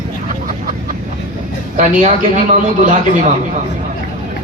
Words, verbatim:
कन्या के भी मामू दूल्हा के भी मामू।